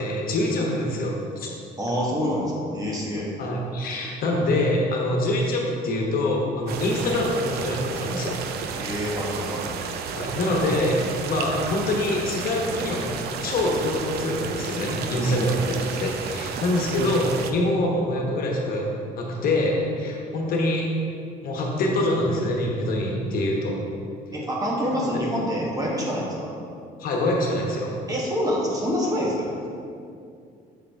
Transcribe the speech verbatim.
じゅういちおくですよ。ああ、そうなんですか。ええ、すげえ。はい。なんで、あの、じゅういちおくっていうと、あの、インスタグラムとかなんですよ。ええ、はいはい。なので、まあ、本当に世界的には超強いんですよね。インスタグラムって。なんですけど、日本はもうごひゃくぐらいしかなくて、本当にもう発展途上なんですよね、リンクドインっていうと。え、アカウントの数、日本でごひゃくしかないんですか？はい、ごひゃくしかないんですよ。え、そうなんですか？そんな少ないです？